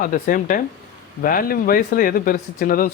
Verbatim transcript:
at the same time volume வைஸில் எது பெருசு சின்னதும்